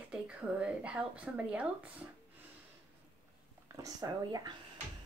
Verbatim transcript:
they could help somebody else. So yeah.